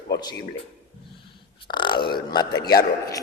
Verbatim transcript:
possibile al materiale originale.